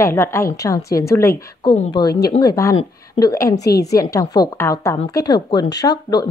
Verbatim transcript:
vẽ loạt ảnh trong chuyến du lịch cùng với những người bạn. Nữ em xê diện trang phục áo tắm kết hợp quần sóc đội